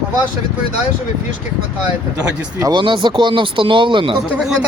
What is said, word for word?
А ваша відповідає, що ви фішки хватаєте? Да, дійсно. А вона законно встановлена? Тобто ви